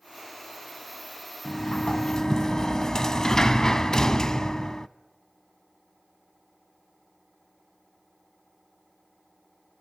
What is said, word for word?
(no speech)